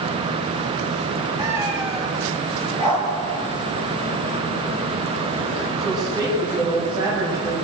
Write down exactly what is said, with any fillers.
So speak with the old Saturn.